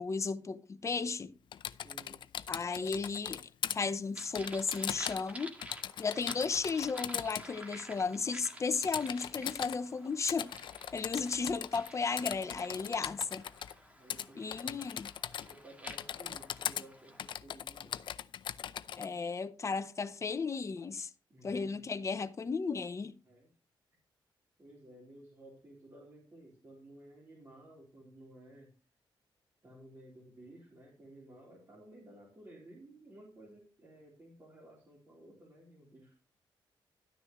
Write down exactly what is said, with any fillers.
o isopor com peixe. Aí ele faz um fogo assim no chão. Já tem dois tijolos lá que ele deixou lá. Não sei, especialmente pra ele fazer o fogo no chão. Ele usa o tijolo pra apoiar a grelha. Aí ele assa. E... É, o cara fica feliz. Porque ele não quer guerra com ninguém. Pois é, meus hobbies têm tudo a ver com isso. Quando não é animal, quando não é tá no meio dos bichos, né? Com animal, é tá no meio da natureza. E uma coisa é, tem correlação com a outra, né? E o bicho